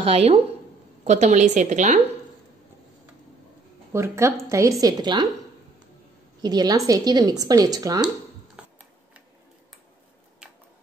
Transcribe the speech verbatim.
வெங்காயம் கொத்தமல்லி சேர்த்துக்கலாம். ஒரு கப் தயிர் சேர்த்துக்கலாம். இது எல்லாம் சேர்த்து இதை மிக்ஸ் பண்ணி வச்சுக்கலாம்.